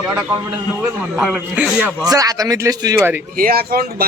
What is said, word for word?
एवढा कॉन्फिडन्स नव्हतं म्हणलं लागलं. चल आता मिथलेश तुझी वारी. हे अकाउंट